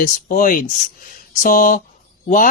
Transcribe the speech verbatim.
points. So, one